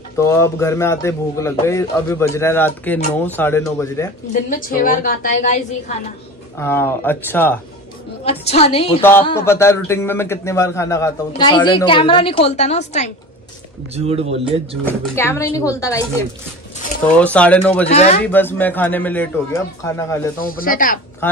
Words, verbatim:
तो अब घर में आते भूख लग गई। अभी बज रहे हैं रात के नौ साढ़े नौ बज रहे हैं। दिन में छह तो... बार खाता है गाइस ये खाना। हाँ अच्छा अच्छा नहीं वो तो हाँ। आपको पता है रूटीन में मैं कितनी बार खाना खाता हूँ। तो साढ़े नौ कैमरा नहीं खोलता ना उस टाइम। झूठ बोलिए झूठ कैमरा ही नहीं खोलता गाइस। तो साढ़े नौ बज रहे हैं अभी। बस मैं खाने में लेट हो गया। अब खाना खा लेता हूँ अपना।